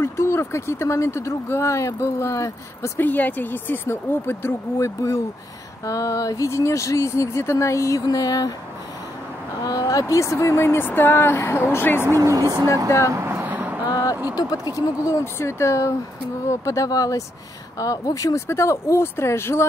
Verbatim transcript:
Культура в какие-то моменты другая была, восприятие, естественно, опыт другой был, видение жизни где-то наивное, описываемые места уже изменились иногда, и то, под каким углом все это подавалось. В общем, испытала острое желание